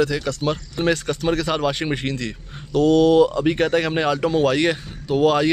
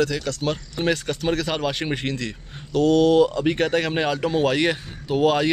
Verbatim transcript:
थे कस्टमर में इस कस्टमर के साथ वॉशिंग मशीन थी, तो अभी कहता है कि हमने आल्टो मंगवाई है, तो वो आई है